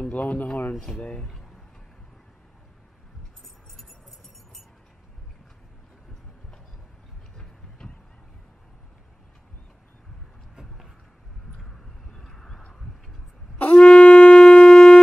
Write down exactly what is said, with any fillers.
I'm blowing the horn today.